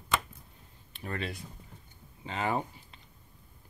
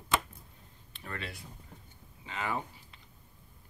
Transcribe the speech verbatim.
There it is. Now